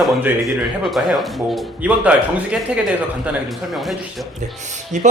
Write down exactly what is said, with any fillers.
먼저 얘기를 해볼까 해요. 뭐 이번 달 정식 혜택에 대해서 간단하게 좀 설명을 해주시죠. 네, 이번